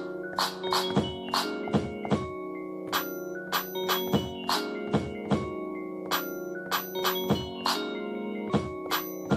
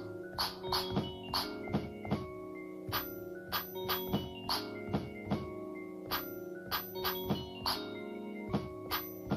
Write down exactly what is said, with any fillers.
(no speech)